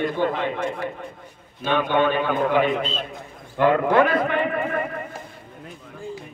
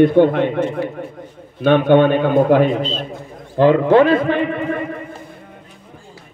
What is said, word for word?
इसको भाई नाम कमाने का मौका है। और बोनस